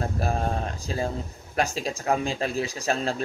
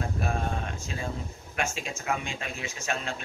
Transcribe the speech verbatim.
nag uh, sila yung plastic at saka Metal Gears kasi ang nag